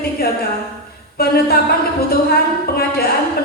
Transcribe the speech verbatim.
Tiga K, penetapan kebutuhan pengadaan